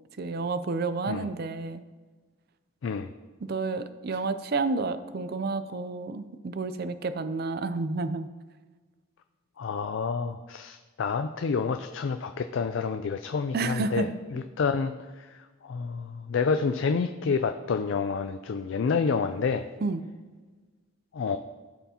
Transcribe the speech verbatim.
지금 영화 보려고 음. 하는데 음. 너 영화 취향도 궁금하고 뭘 재밌게 봤나? 아, 나한테 영화 추천을 받겠다는 사람은 네가 처음이긴 한데, 일단, 어, 내가 좀 재미있게 봤던 영화는 좀 옛날 영화인데, 응. 어,